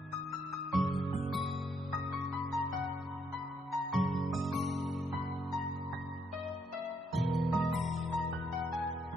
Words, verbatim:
(no speech)